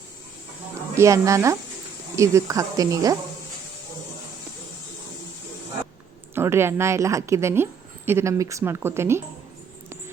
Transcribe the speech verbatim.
ಈ ಅನ್ನನ ಇದಕ್ಕೆ ಹಾಕ್ತೇನೆ ಈಗ. ನೋಡ್ರಿ ಅನ್ನ ಎಲ್ಲ ಹಾಕಿದ್ದೇನೆ. ಇದನ್ನು ಮಿಕ್ಸ್ ಮಾಡ್ಕೋತೇನೆ.